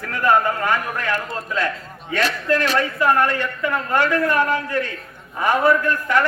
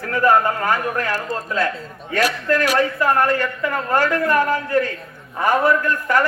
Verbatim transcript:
சின்னதா இருந்தாலும் நான் சொல்றேன் அனுபவத்துல எத்தனை வயசானாலும் எத்தனை வருடங்கள் ஆனாலும் சரி அவர்கள் தலை